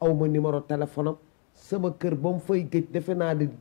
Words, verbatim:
aw ma numéro téléphone am sama kër ba mu fay gëj defe naa di